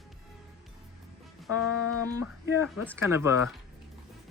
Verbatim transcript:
Um, yeah, that's kind of a